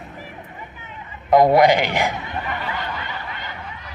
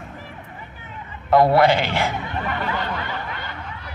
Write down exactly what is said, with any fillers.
away.